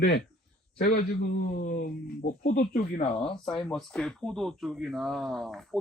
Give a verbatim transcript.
네, 제가 지금 뭐 포도 쪽이나 사이머스켓 포도 쪽이나